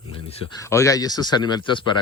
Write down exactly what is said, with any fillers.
Buenísimo. Oiga, ¿y estos animalitos para